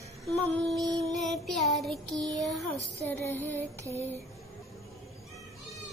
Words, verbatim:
Mummy ने प्यार किया हंस रहे थे।